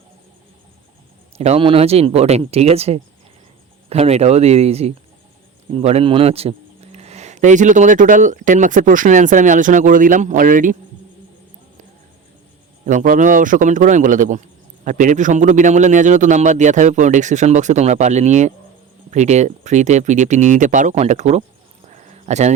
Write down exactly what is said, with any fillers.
এটাও মনে হচ্ছে ইম্পর্টেন্ট, ঠিক আছে, কারণ এটাও দিয়ে দিয়েছি, ইম্পর্টেন্ট মনে হচ্ছে। তো এই ছিল তোমাদের টোটাল টেন মার্কসের প্রশ্নের অ্যান্সার আমি আলোচনা করে দিলাম অলরেডি, এবং প্রবলেম অবশ্যই কমেন্ট করে আমি বলে দেবো। আর পিডিএফটি সম্পূর্ণ বিনামূল্যে নেওয়ার জন্য তো নাম্বার দেওয়া থাকবে ডেসক্রিপশন বক্সে, তোমরা পারলে নিয়ে ফ্রিতে ফ্রিতে পিডিএফটি নিয়ে নিতে পারো, কন্ট্যাক্ট করো। আচ্ছা,